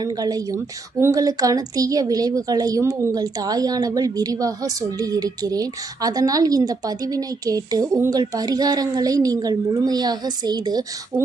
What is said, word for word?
பலன்களையும் உங்களுக்கான தீய விளைவுகளையும் உங்கள் தாயானவள் விரிவாக சொல்லி இருக்கிறேன். அதனால் இந்த பதிவினை கேட்டு உங்கள் பரிகாரங்களை நீங்கள் முழுமையாக செய்து